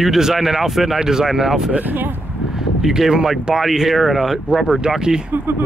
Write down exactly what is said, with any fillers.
You designed an outfit and I designed an outfit. Yeah. You gave him like body hair and a rubber ducky.